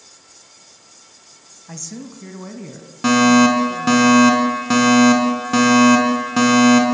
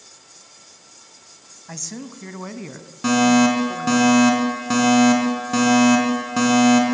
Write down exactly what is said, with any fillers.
I soon cleared away the earth.